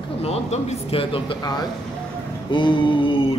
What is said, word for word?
Come on, don't be scared of the eye. Ooh.